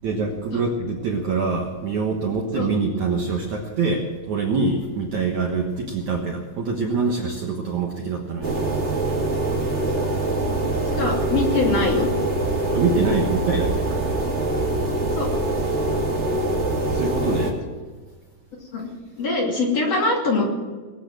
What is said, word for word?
でジャック・ブラック出てるから見ようと思って見に行った話をしたくて俺に見たいがあるって聞いたわけだ。本当は自分の話がすることが目的だったのに。あ、見てない。見てないの？見たいだけ。そうそういうことね。で知ってるかなと思って